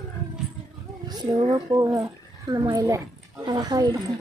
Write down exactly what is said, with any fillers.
ஸ்லோவாக போவோம். அந்த மலையில் அழகாக இருக்கும்.